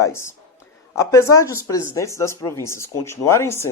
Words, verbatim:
Apesar de os presidentes das províncias continuarem sendo